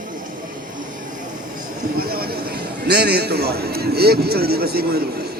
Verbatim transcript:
नहीं नहीं तो एक चल बस एक मिनट